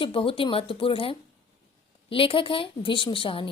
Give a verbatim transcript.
बहुत ही महत्वपूर्ण है। लेखक हैं भीष्म शाहनी।